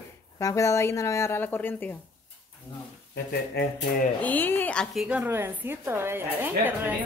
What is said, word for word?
Ten cuidado ahí, no le voy a agarrar la corriente, hijo. No. Este, este... Y aquí con Rubencito, ella, ¿ven? Que Rubén...